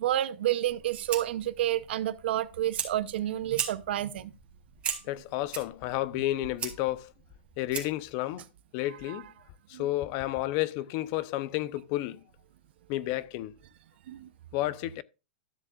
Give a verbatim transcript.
world building is so intricate and the plot twists are genuinely surprising. That's awesome. I have been in a bit of a reading slump lately, so I am always looking for something to pull me back in. What's it